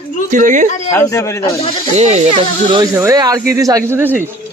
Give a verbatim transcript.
কি দেখি? এ এটা কিছু রয়েছে। এ আর কি দিস? আর কিছু দিছিস?